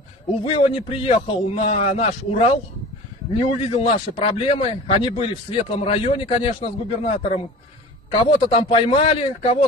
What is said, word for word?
Увы, он не приехал на наш Урал, не увидел наши проблемы. Они были в Светлом районе, конечно, с губернатором. Кого-то там поймали, кого-то